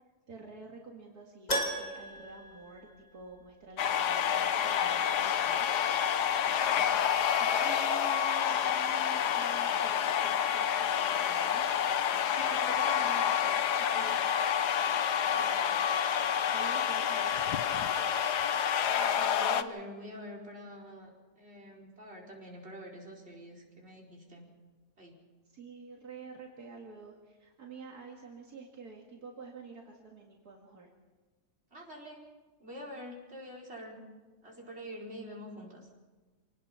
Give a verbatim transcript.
Te re recomiendo así, porque hay re amor, tipo muestra la diferencia entre hombres y mujeres. Y sí, y, y ya quedaste enamorado de él. Y te re recomiendo eso, tipo, eh, algo que tenés que ver. Voy a ver, voy a ver para em, pagar también y para ver esas series que me dijiste. Ahí. Sí, re, re pega luego. Amiga, avísame si es que ves, tipo, puedes venir a casa también y podemos ver. Ah, dale. Voy a ver, te voy a avisar así para irme y vemos juntas.